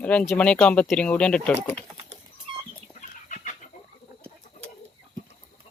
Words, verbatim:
ഒരു അഞ്ച് മണിയൊക്കെ ആകുമ്പോൾ ഇത്തിരിയും കൂടി ഇട്ട് കൊടുക്കും.